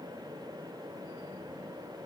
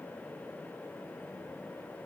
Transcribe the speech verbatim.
(no speech)